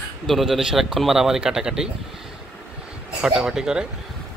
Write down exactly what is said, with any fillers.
দুজনে সারাক্ষণ মারামারি কাটাকাটি ফাটাফাটি করে।